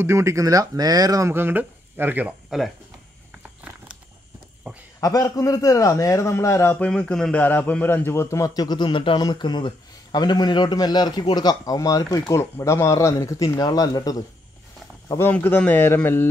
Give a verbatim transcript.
ബുദ്ധിമുട്ടിക്കുന്നില്ല, നേരെ നമുക്ക് അങ്ങോട്ട് ഇറക്കിടാം അല്ലേ. അപ്പോൾ ഇറക്കുന്നിടത്ത് തരാം. നേരെ നമ്മൾ അരാപ്പയും നിൽക്കുന്നുണ്ട്. അരാപ്പയും ഒരു അഞ്ച് പത്ത് മത്തിയൊക്കെ തിന്നിട്ടാണ് നിൽക്കുന്നത്. അവൻ്റെ മുന്നിലോട്ട് മെല്ലെ ഇറക്കി കൊടുക്കാം. അവൻ മാറി പോയിക്കോളും. ഇവിടെ മാറാം, നിനക്ക് തിന്നാനുള്ള അല്ലട്ടത്. അപ്പോൾ നമുക്കിതാ നേരെ മെല്ലെ